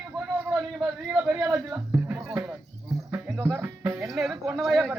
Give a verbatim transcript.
நீங்க பெரிய ஆளாச்சுல எங்க உட்கார் என்ன எது கொண்டவையா